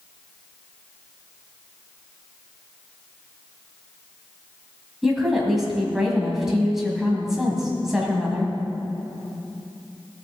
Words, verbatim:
You could at least be brave enough to use your common sense, said her mother.